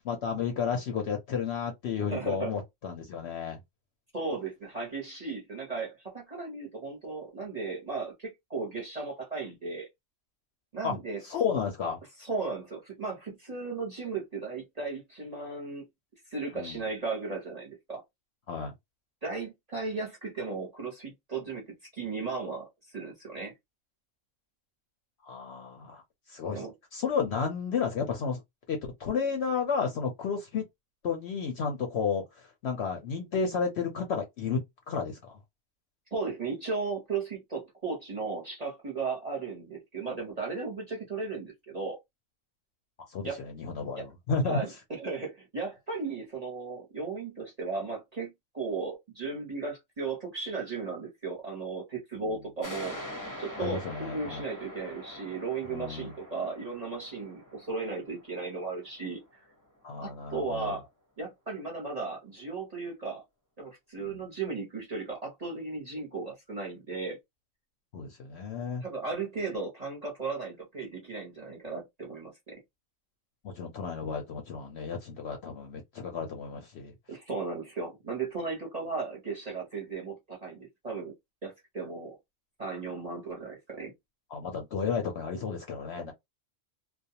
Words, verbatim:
またアメリカらしいことやってるなっていうふうにこう思ったんですよね。そうですね。激しいですね。なんか、傍から見ると本当、なんで、まあ結構月謝も高いんで、なんあ、で、そうなんですか。そうなんですよ。ふまあ普通のジムってだいたいいちまんするかしなうん。いかぐらいじゃないですか。はい。だいたい安くてもクロスフィットジムって月にまんはするんですよね。ああ、すごいです。でも、それはなんでなんですか？やっぱその、えっと、トレーナーがそのクロスフィットにちゃんとこう、なんか認定されてる方がいるからですか？そうですね。一応、クロスフィットコーチの資格があるんですけど、まあでも誰でもぶっちゃけ取れるんですけど、あ、そうでや、すよね、日本の場合や、は。はい。やっぱり、その、要因としては、まあ結構準備が必要、特殊なジムなんですよ。あの、鉄棒とかも、ちょっとありますよね。工夫しないはといけないですし、ローインい。うグマシンとん。か、いろんなマシンを揃えないといけないのもあるし、あああ、なるほど。とは、やっぱりまだまだ需要というか、やっぱ普通のジムに行く人よりか圧倒的に人口が少ないんで、そうですよね。多分ある程度単価取らないとペイできないんじゃないかなって思いますね。もちろん都内の場合だともちろんね、家賃とか多分めっちゃかかると思いますし。そうなんですよ。なんで都内とかは月謝が全然もっと高いんです。多分安くてもさん、よんまんとかじゃないですかね。あ、またどえらいとこにありそうですけどね。